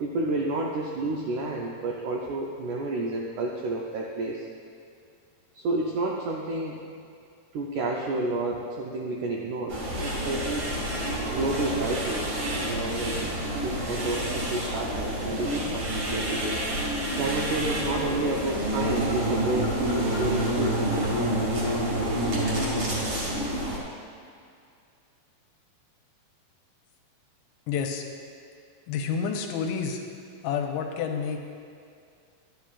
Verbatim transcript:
People will not just lose land but also memories and culture of that place. So it's not something too casual or something we can ignore. It's a huge global crisis uh, when this kind of issues happen and this is happening everywhere. Climate change is not only a science, it's a very Yes, the human stories are what can make